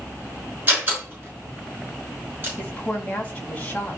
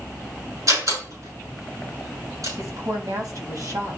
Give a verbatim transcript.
His poor master was shocked.